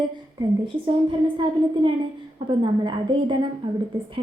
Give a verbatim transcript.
തദ്ദേശ സ്വയംഭരണ സ്ഥാപനത്തിനാണ്. അപ്പോൾ നമ്മൾ അത് എഴുതണം. അവിടുത്തെ സ്ഥലം